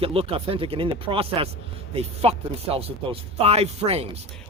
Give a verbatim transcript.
look authentic, and in the process, they fuck themselves with those five frames.